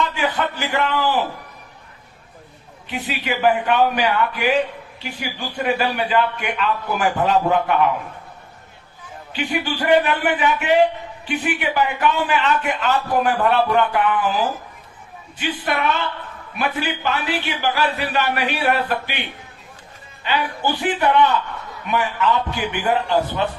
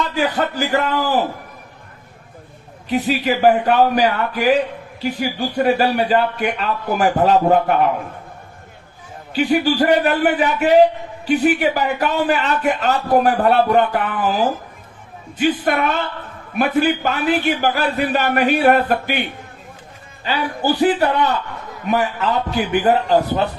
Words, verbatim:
खत लिख रहा हूं, किसी के बहकाव में आके किसी दूसरे दल में जाके आपको मैं भला बुरा कहा हूं, किसी दूसरे दल में जाके किसी के बहकाव में आके आपको मैं भला बुरा कहा हूं। जिस तरह मछली पानी के बगैर जिंदा नहीं रह सकती, उसी तरह मैं आपके बिगैर अस्वस्थ